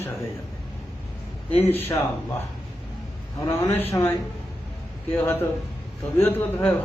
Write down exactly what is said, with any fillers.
হয়ে যাবে ইনশাআল্লাহ। আমরা অনেক সময় কেউ হয়তো তবিয়তগতভাবে